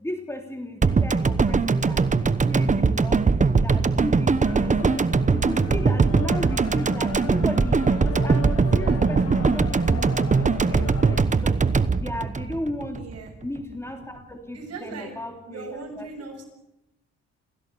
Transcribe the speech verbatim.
This person is the type of friend that really belongs, that really matters. You see that you now realize that nobody, because I'm a serious person, I'm not just because they are, they don't want Yeah. me to now start talking It's to just them like about you're prayers. That wondering is, also